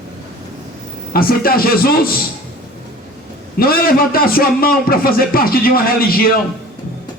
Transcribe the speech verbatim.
Aceitar Jesus não é levantar sua mão para fazer parte de uma religião.